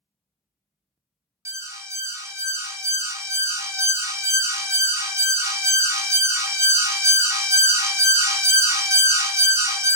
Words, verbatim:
(no speech)